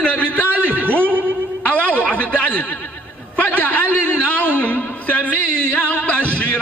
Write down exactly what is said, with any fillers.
nàbí tálì hu àwa wò àfi tálì fàjà alì náà sẹ̀mí yàn bá ṣìrà.